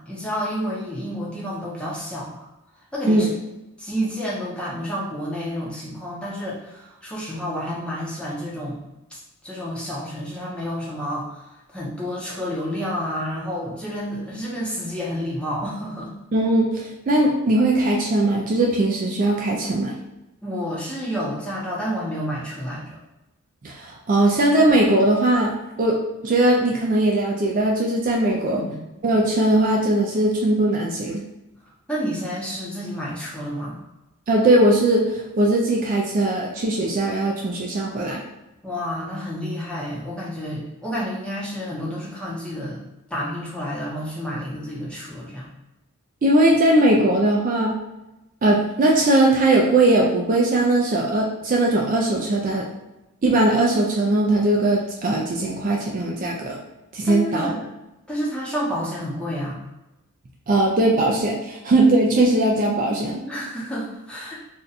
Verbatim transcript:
你知道英国英英国地方都比较小嘛，那肯定是嗯。基建都赶不上国内那种情况。但是说实话，我还蛮喜欢这种这种小城市，它没有什么很多车流量啊，然后这边这边司机也很礼貌。嗯，那你会开车吗？就是平时需要开车吗？我是有驾照，但我还没有买车来着。哦，像在美国的话，我觉得你可能也了解到，就是在美国嗯，没有车的话，真的是寸步难行。那你现在是自己买车了吗？呃，对，我是我是自己开车去学校，然后从学校回来。哇，那很厉害。我感觉我感觉应该是很多都是靠你自己的打拼出来的，然后去买了一个自己的车这样。因为在美国的话，呃，那车它有贵也有不贵，像那手二像那种二手车，它一般的二手车那种，它就个呃几千块钱那种价格，几但是千刀。但是它上保险很贵啊。呃，对保险，对，确实要交保险。